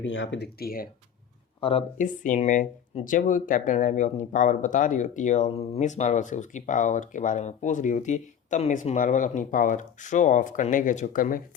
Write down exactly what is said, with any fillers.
भी यहाँ पे दिखती है। और अब इस सीन में जब कैप्टन रैमी अपनी पावर बता रही होती है और मिस मार्वल से उसकी पावर के बारे में पूछ रही होती है, तब मिस मार्वल अपनी पावर शो ऑफ करने के चक्कर में